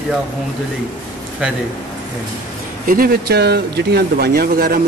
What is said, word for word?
ਜਾਂ ਹੋਣ ਦੇ ਲਈ ਫਾਇਦੇ। ਇਹਦੇ ਵਿੱਚ ਜਿਹੜੀਆਂ ਦਵਾਈਆਂ ਵਗੈਰਾ